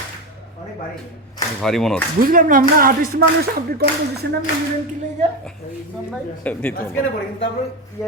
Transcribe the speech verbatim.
ভারী মনে হচ্ছে। বুঝলাম না, আমরা আর্টিস্ট মানুষ, আপনি কম্পোজিশনে মিলিবেন কি লেগে?